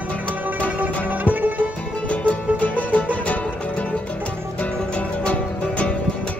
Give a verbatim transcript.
(no speech)